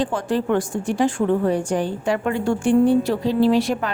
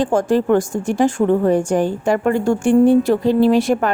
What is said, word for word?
কতই প্রস্তুতিটা শুরু হয়ে যায়। তারপরে দু তিন দিন চোখের নিমেষে পার